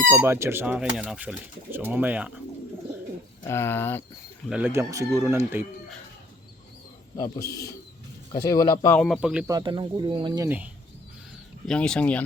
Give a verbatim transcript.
ipa-batcher sa akin yan actually. So mamaya uh, lalagyan ko siguro ng tape. Tapos kasi wala pa ako mapaglipatan ng kulungan yan eh. Yung isang yan